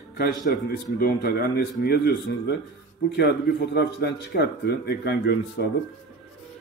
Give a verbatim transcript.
Karşı tarafın ismi, doğum tarihi, anne ismini yazıyorsunuz ve bu kağıdı bir fotoğrafçıdan çıkarttırın, ekran görüntüsü alıp.